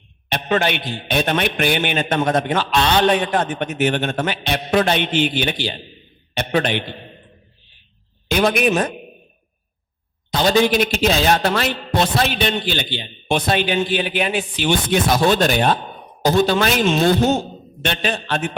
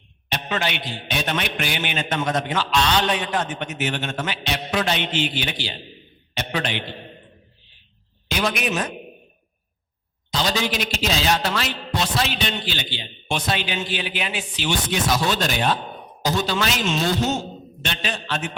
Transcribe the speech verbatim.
ඇප්‍රොඩයිටි. ඒ තමයි ප්‍රේමේ නැත්තම් මොකද අපි කියනවා ආලයට අධිපති දේවගණ තමයි ඇප්‍රොඩයිටි කියලා කියන්නේ. ඇප්‍රොඩයිටි. ඒ වගේම තව දෙවි කෙනෙක් හිටියා. එයා තමයි පොසයිඩන් කියලා කියන්නේ. පොසයිඩන් කියලා කියන්නේ සියුස්ගේ සහෝදරයා. ඔහු තමයි මුහුදට අධිපති